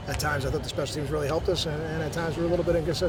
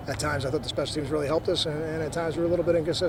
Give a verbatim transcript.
At times, I thought the special teams really helped us, and, and at times we were a little bit inconsistent.